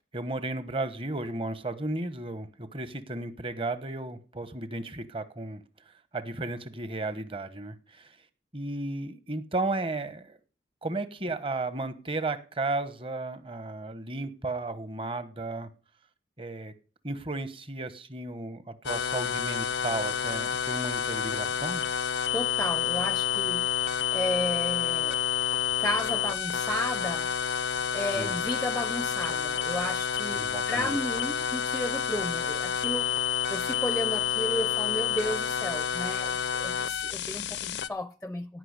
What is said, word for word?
Eu morei no Brasil, hoje moro nos Estados Unidos, eu, eu cresci estando empregado e eu posso me identificar com a diferença de realidade, né? E então é como é que a a manter a casa, ah, limpa, arrumada, eh, influencia, assim, o a tua saúde mental, eh, tem uma interligação? Total, eu acho que, eh, casa bagunçada é Sim, vida bagunçada. Eu acho que, pra exatamente. mim, me tira do prumo. Eh, aquilo eu fico olhando aquilo e eu falo: "Meu Deus do céu", né, eu preci eu tenho um pouco de toque também com